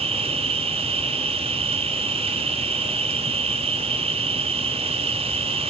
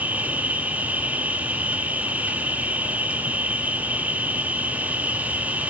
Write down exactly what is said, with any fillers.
(no speech)